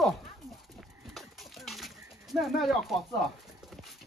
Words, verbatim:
哦，那那要考试了。